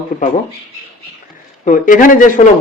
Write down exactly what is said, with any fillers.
Output পাবো। তো এখানে যে ষোলো